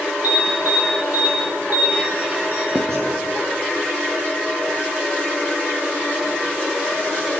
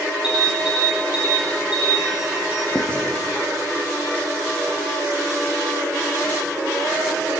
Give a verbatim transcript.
(no speech)